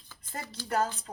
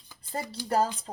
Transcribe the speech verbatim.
Cette guidance pour